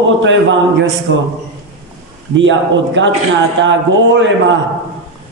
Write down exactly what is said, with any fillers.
Ovo to evangelsko, dia odgatná tá golema,